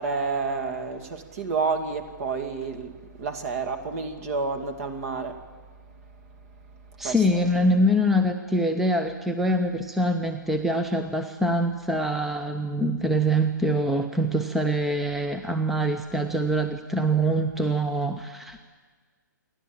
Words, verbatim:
certi luoghi e poi la sera, pomeriggio andate al mare. Sì, Questo. non è nemmeno una cattiva idea perché poi a me personalmente piace abbastanza, mh, per esempio, appunto stare a mare, in spiaggia all'ora del tramonto.